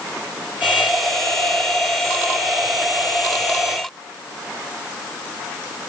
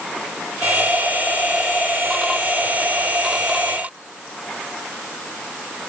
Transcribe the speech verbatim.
(no speech)